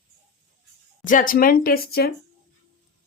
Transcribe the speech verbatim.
Judgement এসছে।